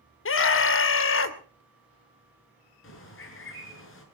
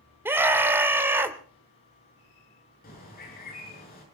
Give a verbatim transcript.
(no speech)